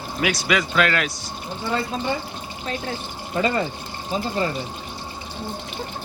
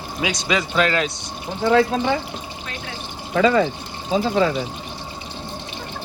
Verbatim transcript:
Mix wage fried rice. कौन सा rice बन रहा है? Fried rice. बड़ा राइस. कौन सा फ्राइड राइस?